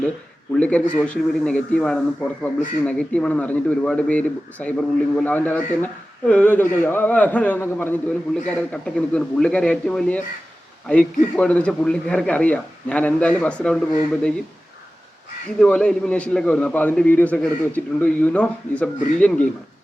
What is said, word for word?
പുള്ളിക്കാർക്ക് social media നെഗറ്റീവാണെന്നും പുറത്ത് publicity നെഗറ്റീവാണെന്ന് അറിഞ്ഞിട്ട് ഒരുപാട് പേര് സൈബർ ബുള്ളിങ് പോലെ അവൻ്റെ അകത്ത് തന്നെ എന്നൊക്കെ പറഞ്ഞിട്ട് പോലും പുള്ളിക്കാരത് കട്ടയ്ക്ക് നിൽക്കുകയാണ്. പുള്ളിക്കാർ ഏറ്റവും വലിയ ഐക്യു പോയിന്റ് എന്ന് വെച്ചാൽ പുള്ളിക്കാർക്ക് അറിയാം ഞാൻ എന്തായാലും ഫസ്റ്റ് റൗണ്ട് പോകുമ്പോഴത്തേക്ക് ഇതുപോലെ എലിമിനേഷനിലൊക്കെ വരുന്നു. അപ്പോൾ അതിൻ്റെ വീഡിയോസൊക്കെ എടുത്ത് വെച്ചിട്ടുണ്ട്. You know is A brilliant gamer.